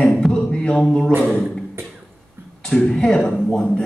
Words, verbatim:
and put me on the road to heaven one day.